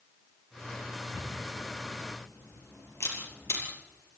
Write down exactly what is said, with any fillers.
(no speech)